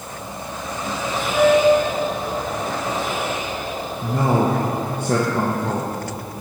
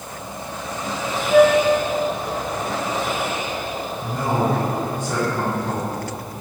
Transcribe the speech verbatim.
No, said Uncle.